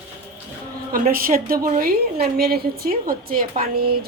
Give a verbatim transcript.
আমরা সেদ্ধ বড়ই নামিয়ে রেখেছি, হচ্ছে পানি